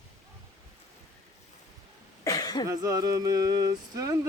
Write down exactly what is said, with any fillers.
Mezarım üstünde